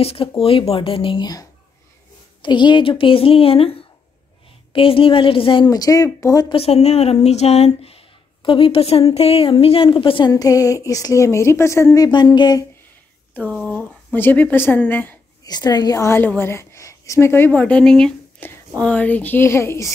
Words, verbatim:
इसका कोई बॉर्डर नहीं है। तो ये जो पेजली है ना, पेजली वाले डिज़ाइन मुझे बहुत पसंद है और अम्मी जान को भी पसंद थे, अम्मी जान को पसंद थे, इसलिए मेरी पसंद भी बन गए। तो मुझे भी पसंद है। इस तरह ये ऑल ओवर है, इसमें कोई बॉर्डर नहीं है और ये है इस